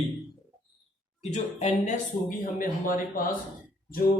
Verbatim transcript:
कि जो N S होगी हमें हमारे पास जो